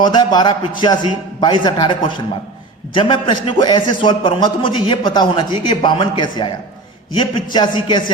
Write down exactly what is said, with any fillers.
चौदह बारह पिचासी बाईस अठारह क्वेश्चन मार्क। जब मैं प्रश्न को ऐसे सॉल्व करूंगा तो मुझे यह पता होना चाहिए कि ये बावन कैसे आया, ये पिचासी कैसे